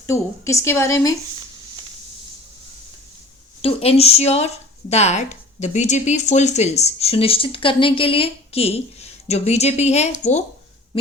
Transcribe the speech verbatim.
to किसके बारे में, to ensure that the BJP fulfils, सुनिश्चित करने के लिए कि जो बीजेपी है वो